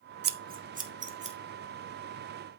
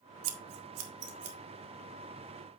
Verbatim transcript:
(no speech)